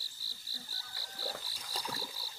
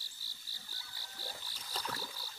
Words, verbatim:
(no speech)